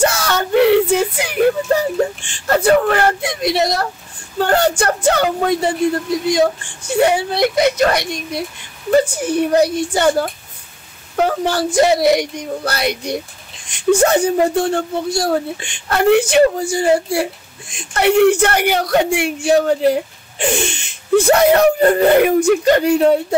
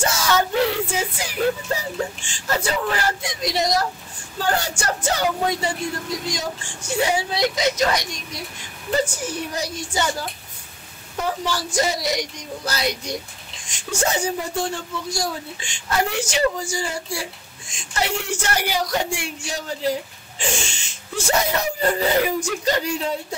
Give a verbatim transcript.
Sabi siya, sige matanda. At sumurante pinala. Marachap sa amoy na dito video. Sinayin mo ikay joining din. Ba't sige ba yung isa no? Pamangsyari, hindi mo maiti. Isa siya matulapok siya mo ni. Anisyo mo siya natin. Ay di siya niya kaning siya mo ni. Isa yung na yung si kanina.